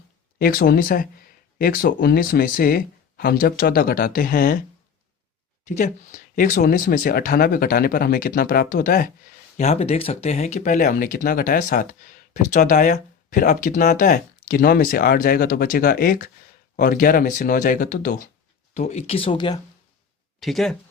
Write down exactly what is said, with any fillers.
एक सौ उन्नीस है, एक सौ उन्नीस में से हम जब चौदह घटाते हैं, ठीक है, एक सौ उन्नीस में से अट्ठानबे घटाने पर हमें कितना प्राप्त होता है। यहाँ पे देख सकते हैं कि पहले हमने कितना घटाया, सात, फिर चौदह आया, फिर अब कितना आता है कि नौ में से आठ जाएगा तो बचेगा एक, और ग्यारह में से नौ जाएगा तो दो, तो इक्कीस हो गया। ठीक है।